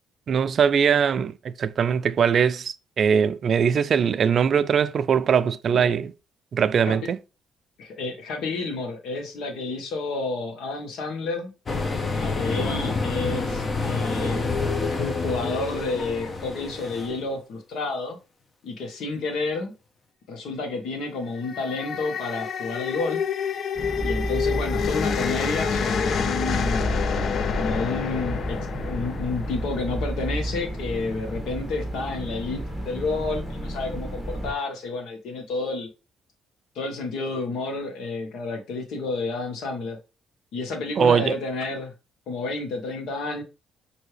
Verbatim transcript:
No sabía exactamente cuál es. Eh, ¿me dices el, el nombre otra vez, por favor, para buscarla ahí Happy, rápidamente? eh, Happy Gilmore es la que hizo Adam Sandler, la que él es eh, un jugador de hockey sobre hielo frustrado y que sin querer resulta que tiene como un talento para jugar al golf. Y entonces, bueno, es toda una comedia sobre como un, ex- un- un tipo que no pertenece, que de repente está en la elite del golf y no sabe cómo comportarse, y bueno, y tiene todo el, todo el sentido de humor eh, característico de Adam Sandler. Y esa película debe Oye, tener como veinte treinta años.